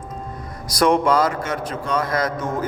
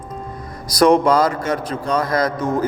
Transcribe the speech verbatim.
सौ बार कर चुका है तू